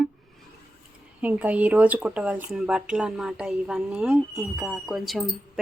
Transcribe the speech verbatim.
ఇంకా ఈరోజు కుట్టవలసిన బట్టలు అన్నమాట ఇవన్నీ. ఇంకా కొంచెం